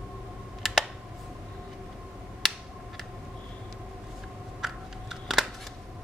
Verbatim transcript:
(no speech)